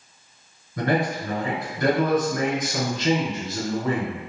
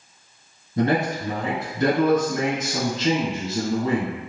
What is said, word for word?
The next night Daedalus made some changes in the wind.